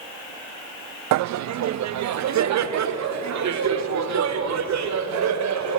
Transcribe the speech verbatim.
(no speech)